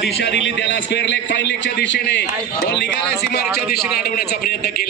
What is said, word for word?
दिशा दिली त्याला square leg fine लेगच्या दिशेने बॉल निघाला सीमारेषेच्या दिशेने अडवण्याचा प्रयत्न केला.